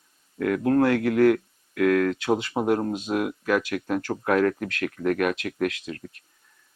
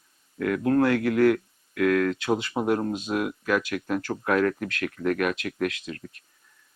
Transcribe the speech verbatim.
E, bununla ilgili e, çalışmalarımızı gerçekten çok gayretli bir şekilde gerçekleştirdik.